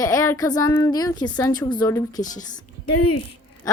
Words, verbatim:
Eğer kazandın diyor ki sen çok zorlu bir keşifsin. Dövüş.